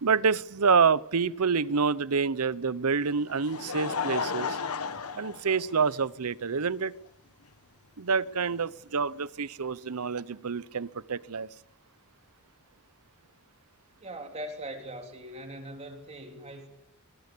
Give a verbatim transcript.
But if uh, people ignore the danger, they build in unsafe places and face loss of later, isn't it? That kind of geography shows the knowledgeable can protect life. Yeah, that's right, Yasin. And another thing I